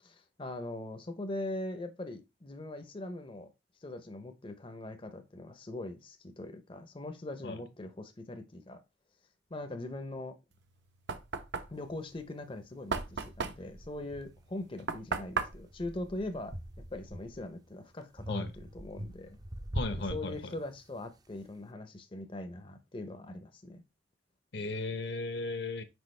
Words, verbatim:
あの、そこでやっぱり自分はイスラムの人たちの持ってる考え方っていうのがすごい好きというか、その人たちの持ってるホスピタリティが、まあなんか自分の旅行していく中ですごいマッチしてたので、そういう本家の国じゃないですけど、中東といえばやっぱりそのイスラムっていうのは深く関わってると思うんで、はいはいはいはいはい、そういう人たちと会っていろんな話してみたいなっていうのはありますね。えー